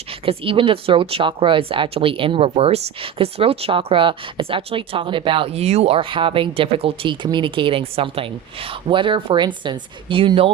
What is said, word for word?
because even the throat chakra is actually in reverse, because throat chakra is actually talking about you are having difficulty communicating something. Whether, for instance, you no